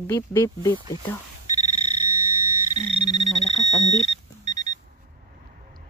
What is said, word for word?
Beep, beep, beep. Ito. Hmm, malakas ang beep.